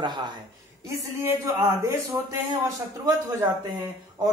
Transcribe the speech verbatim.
रहा है, इसलिए जो आदेश होते हैं वह शत्रुवत हो जाते हैं और